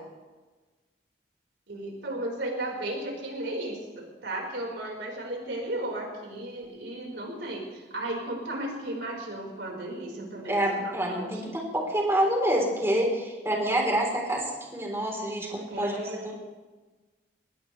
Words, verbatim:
E pelo menos ainda vende aqui nem isso, tá? Que eu moro mais já no interior aqui e não tem. Aí, quando tá mais queimadinho, fica uma delícia também, É, pra mim tem que estar principalmente. um pouco queimado mesmo, porque pra mim é a graça da casquinha. Nossa, gente, como pode não ser tão.